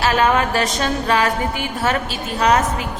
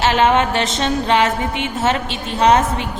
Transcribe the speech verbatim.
अलावा दर्शन, राजनीति, धर्म, इतिहास, विज्ञान